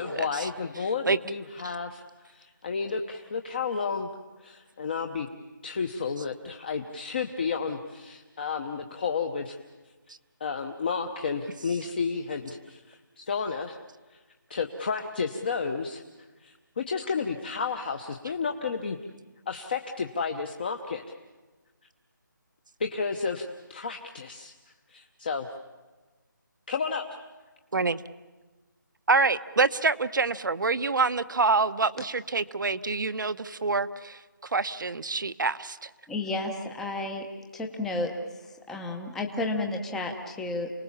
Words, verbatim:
wide the board like, that you have. I mean, look, look how long, and I'll be truthful that I should be on um, the call with um, Mark and Nisi and Donna to practice those. We're just going to be powerhouses. We're not going to be affected by this market because of practice. So come on up. Morning. All right, let's start with Jennifer. Were you on the call? What was your takeaway? Do you know the four questions she asked? Yes, I took notes. Um, I put them in the chat too.